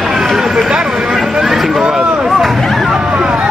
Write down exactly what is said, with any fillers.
Cinco cuatro.